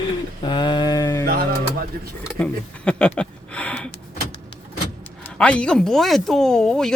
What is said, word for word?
나 하나로 만족해. 아 이건 뭐해 또?